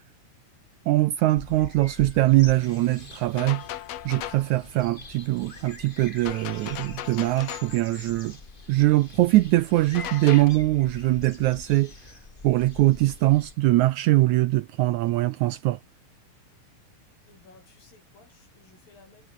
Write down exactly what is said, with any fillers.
En fin de compte, lorsque je termine la journée de travail, je préfère faire un petit peu, un petit peu de, de marche ou bien je, je profite des fois juste des moments où je veux me déplacer pour les courtes distances de marcher au lieu de prendre un moyen de transport. Eh ben, tu sais quoi, je, je fais la même